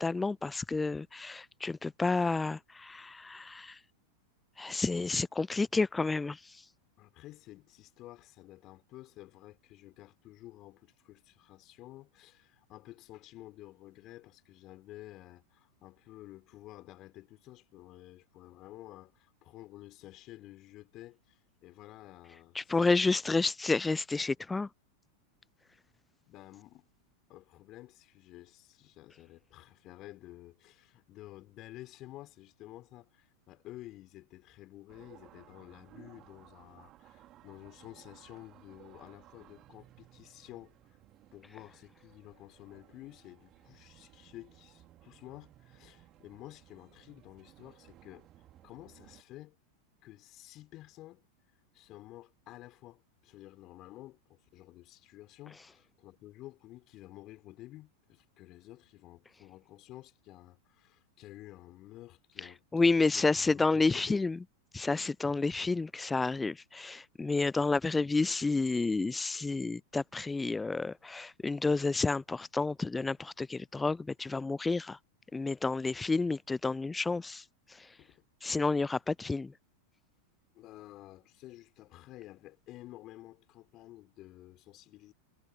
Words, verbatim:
totalement parce que tu ne peux pas c'est c'est compliqué quand même. Après, cette histoire, ça date un peu. C'est vrai que je garde toujours un peu de frustration, un peu de sentiment de regret parce que j'avais euh, un peu le pouvoir d'arrêter tout ça. Je pourrais, je pourrais vraiment euh, prendre le sachet, le jeter. Et voilà, euh, Tu pourrais juste rester rester chez toi. ben, m- un problème, c'est que j'ai- j'a- j'avais préféré de, de- d'aller chez moi, c'est justement ça. Ben, eux, ils étaient très bourrés, ils étaient dans l'abus, dans un, dans une sensation de, à la fois de compétition pour voir c'est qui va consommer le plus, et du coup, ce qui fait qu'ils sont tous morts. Et moi, ce qui m'intrigue dans l'histoire, c'est que comment ça se fait que six personnes sont mortes à la fois? C'est-à-dire, normalement, dans ce genre de situation, on a toujours celui qui va mourir au début. Peut-être que les autres, ils vont prendre conscience qu'il y a, qu'il y a eu un meurtre, qu'il y a Oui, mais ça, c'est dans les quelqu'un. films. Ça, c'est dans les films que ça arrive. Mais euh, dans la vraie vie, si, si tu as pris euh, une dose assez importante de n'importe quelle drogue, ben, tu vas mourir. Mais dans les films, ils te donnent une chance. Sinon, il n'y aura pas de film. Bah, tu sais, juste après, il y avait énormément de campagnes de sensibilisation